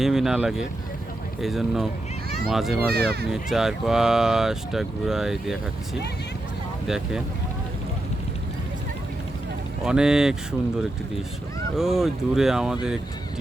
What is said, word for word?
নেমে না লাগে, এই জন্য মাঝে মাঝে আপনি চার পাঁচটা ঘুরাই দেখাচ্ছি। দেখেন অনেক সুন্দর একটি দৃশ্য। ওই দূরে আমাদের একটি